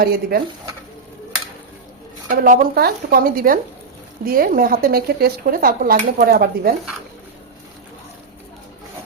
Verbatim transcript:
বাড়িয়ে দিবেন, তবে লবণটা একটু কমই দিবেন। দিয়ে হাতে মেখে টেস্ট করে তারপর লাগলে পরে আবার দিবেন।